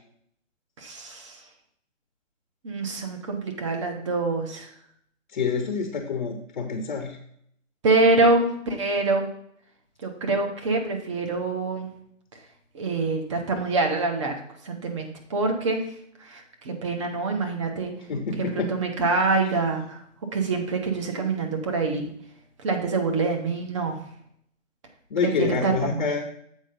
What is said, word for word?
Mm, Está muy complicada las dos. Sí, esto sí está como para pensar. Pero, pero, yo creo que prefiero eh, tartamudear al hablar constantemente, porque qué pena, ¿no? Imagínate que de pronto me caiga o que siempre que yo esté caminando por ahí, la gente se burle de mí. No, No, y que prefiero tartamudear. jajaja.